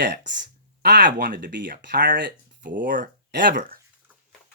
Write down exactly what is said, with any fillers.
X. I wanted to be a pirate forever.